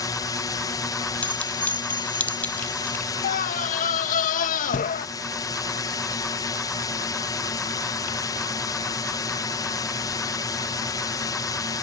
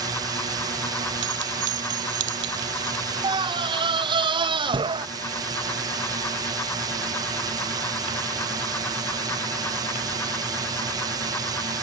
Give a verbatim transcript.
(no speech)